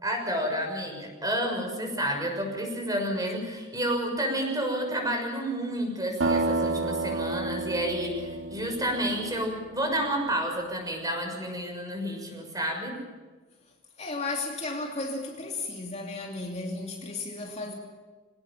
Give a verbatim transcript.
Adoro, amiga. Amo, você sabe, eu tô precisando mesmo. E eu também tô trabalhando muito, assim, essas últimas semanas. E aí, justamente, eu vou dar uma pausa também, dar uma diminuída no ritmo, sabe? É, eu acho que é uma coisa que precisa, né, amiga? A gente precisa fazer.